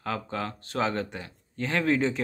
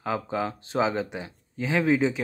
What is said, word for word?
आपका स्वागत है। यह वीडियो के